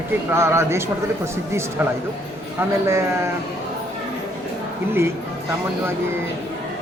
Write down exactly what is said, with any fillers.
ದೇಶ ಮಟ್ಟದಲ್ಲಿ ಪ್ರಸಿದ್ಧಿ ಸ್ಥಳ ಇದು. ಆಮೇಲೆ ಇಲ್ಲಿ ಸಾಮಾನ್ಯವಾಗಿ